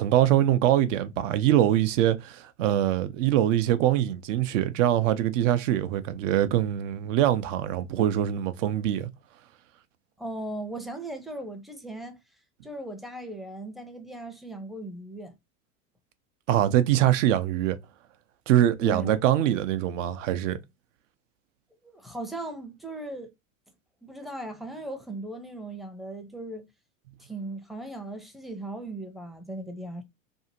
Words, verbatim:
层高稍微弄高一点，把一楼一些呃一楼的一些光引进去，这样的话，这个地下室也会感觉更亮堂，然后不会说是那么封闭。哦，我想起来，就是我之前就是我家里人在那个地下室养过鱼。啊。在地下室养鱼，就是养在对，缸里的那种吗？还是好像就是不知道呀，好像有很多那种养的，就是挺好像养了十几条鱼吧，在那个地下